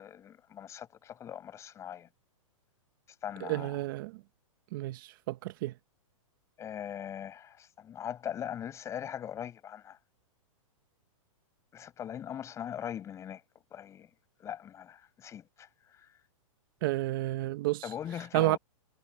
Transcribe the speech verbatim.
منصات إطلاق الأقمار الصناعية. استنى آه مش فكر فيها. آه، استنى عدى، لا أنا لسه قاري حاجة قريب عنها، لسه طالعين قمر صناعي قريب من هناك والله. لا ما نسيت. آه طب بص قول لي انا اختيارات.